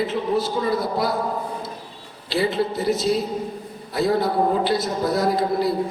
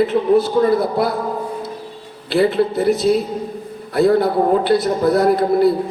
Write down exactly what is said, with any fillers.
గేట్లు మూసుకున్నాడు తప్ప గేట్లు తెరిచి అయ్యో నాకు ఓట్లేసిన ప్రజానీకమని